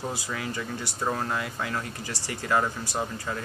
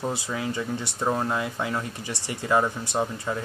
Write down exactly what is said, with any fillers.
close range, I can just throw a knife. I know he can just take it out of himself and try to